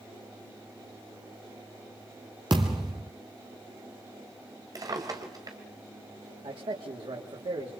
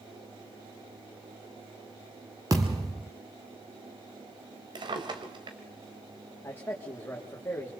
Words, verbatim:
I expect he was right, for fairies